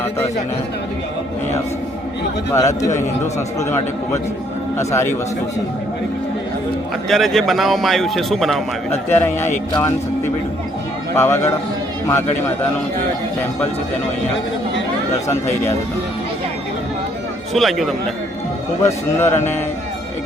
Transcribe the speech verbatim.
આવતા હશે ને અહીંયા ભારતીય હિન્દુ સંસ્કૃતિ માટે ખૂબ જ આ સારી વસ્તુ છે. અત્યારે જે બનાવવામાં આવ્યું છે, શું બનાવવામાં આવ્યું? અત્યારે અહીંયા એકાવન શક્તિપીઠ પાવાગઢ મહાકાળી માતાનું જે ટેમ્પલ છે તેનું અહીંયા દર્શન થઈ રહ્યા છે. શું લાગ્યું તમને? ખૂબ જ સુંદર અને